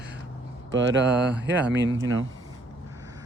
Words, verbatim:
But uh, yeah, I mean, you know,